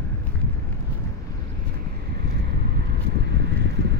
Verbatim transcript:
(no speech)